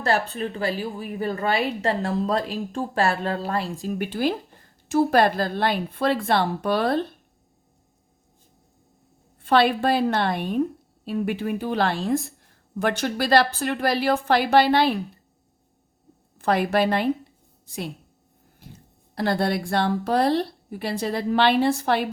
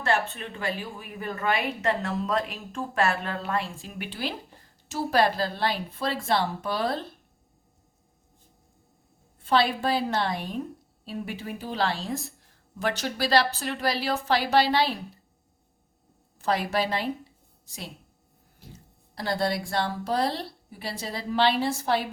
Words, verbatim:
the absolute value, we will write the number in two parallel lines, in between two parallel lines. For example, five by nine in between two lines. What should be the absolute value of five by nine? five by nine, same. Another example, you can say that minus five